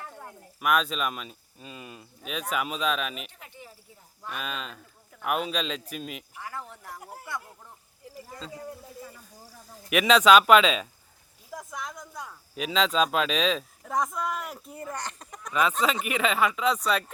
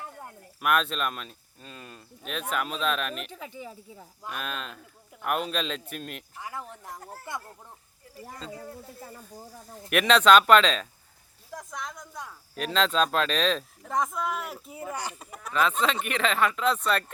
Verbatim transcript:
மாசிலாமணி, ம் ஏ சமுதாராணி, ஆ அவங்க லட்சுமி. என்ன சாப்பாடு? என்ன சாப்பாடு? ரசம் கீரை. ரசம் கீரை அட்ரஸ்